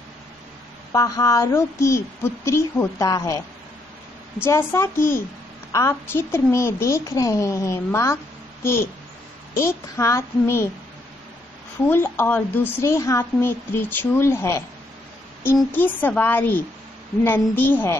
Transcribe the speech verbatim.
पहाड़ों की पुत्री होता है। जैसा कि आप चित्र में देख रहे हैं, माँ के एक हाथ में फूल और दूसरे हाथ में त्रिशूल है। इनकी सवारी नंदी है।